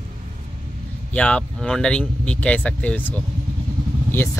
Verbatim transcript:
या आप मॉन्डरिंग भी कह सकते हो इसको। ये